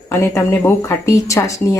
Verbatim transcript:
અને તમને બહુ ખાટી છાશની